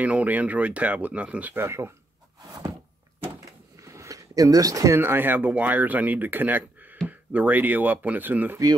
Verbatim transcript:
An old Android tablet, nothing special. In this tin I have the wires I need to connect the radio up when it's in the field.